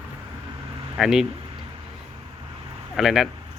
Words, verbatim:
อันนี้อะไรนะ